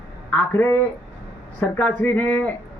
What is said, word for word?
આખરે સરકારશ્રીને